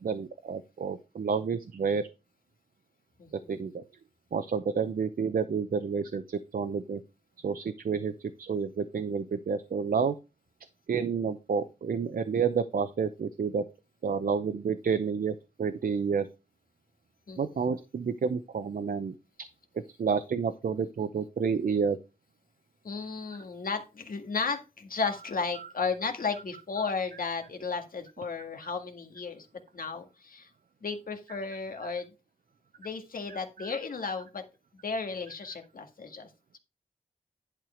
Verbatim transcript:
then uh, for- love is rare. The thing that most of the time we see that is the relationships only there. So situationships, so everything will be there. So love in uh, for- in earlier the past days we see that uh, love will be ten years, twenty years, but now it's become common and it's lasting up to only two to three years. Mm, not not just like or not like before that it lasted for how many years, but now they prefer or they say that they're in love, but their relationship lasted just